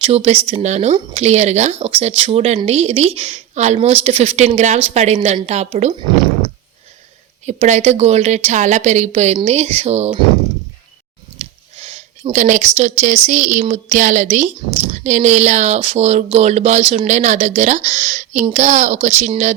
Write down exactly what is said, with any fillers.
చూపిస్తున్నాను క్లియర్గా, ఒకసారి చూడండి. ఇది ఆల్మోస్ట్ ఫిఫ్టీన్ గ్రామ్స్ పడిందంట అప్పుడు. ఇప్పుడైతే గోల్డ్ రేట్ చాలా పెరిగిపోయింది. సో ఇంకా నెక్స్ట్ వచ్చేసి ఈ ముత్యాలది. నేను ఇలా ఫోర్ గోల్డ్ బాల్స్ ఉండే నా దగ్గర, ఇంకా ఒక చిన్న